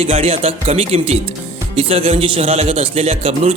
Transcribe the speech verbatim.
गाडी आता कमी किमतीत इचलकरंजी शहरालगत असलेल्या कबनूर